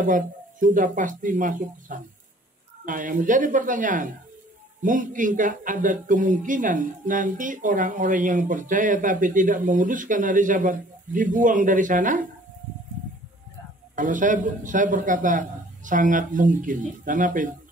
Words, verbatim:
sudah pasti masuk ke sana. Nah, yang menjadi pertanyaan, mungkinkah ada kemungkinan nanti orang-orang yang percaya tapi tidak menguduskan hari Sabat dibuang dari sana? Kalau saya saya berkata sangat mungkin. Karena